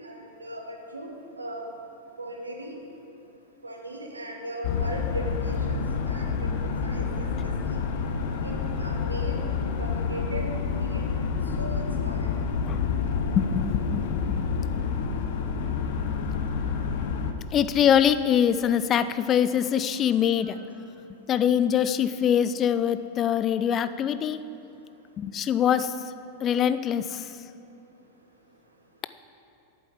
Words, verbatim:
include uh, culinary, paneer, and the world traditions and spices system. In uh, Mayo, dominated it so inspired. It really is, and the sacrifices she made, the danger she faced with the radioactivity, she was relentless.